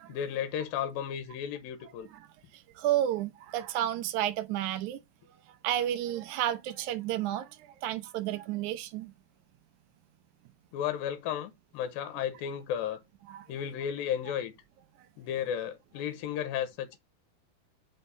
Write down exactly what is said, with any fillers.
Their latest album is really beautiful. Oh, that sounds right up my alley. I will have to check them out. Thanks for the recommendation. You are welcome, Macha. I think uh, you will really enjoy it. Their uh, lead singer has such